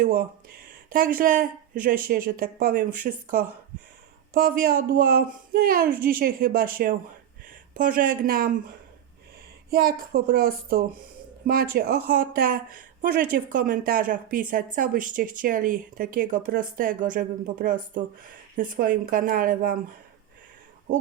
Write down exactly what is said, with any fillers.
było tak źle, że się, że tak powiem, wszystko powiodło. No ja już dzisiaj chyba się pożegnam. Jak po prostu macie ochotę, możecie w komentarzach pisać, co byście chcieli takiego prostego, żebym po prostu na swoim kanale Wam